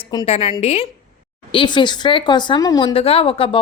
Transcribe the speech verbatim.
వేసుకుంటానండి. ఈ fish fry కోసం ముందుగా ఒక